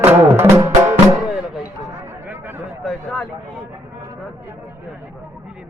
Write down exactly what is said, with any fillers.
हो